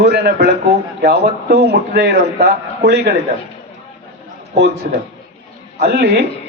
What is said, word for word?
ಸೂರ್ಯನ ಬೆಳಕು ಯಾವತ್ತೂ ಮುಟ್ಟದೇ ಇರುವಂತ ಕುಳಿಗಳಿದ್ದಾವೆ ಹೋಲಿಸಿದ ಅಲ್ಲಿ